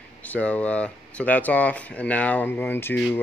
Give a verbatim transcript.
So, uh, so that's off, and now I'm going to